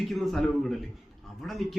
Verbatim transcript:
നിൽക്കുന്ന സ്ഥലവും കൂടല്ലേ, അവിടെ നിൽക്കുന്ന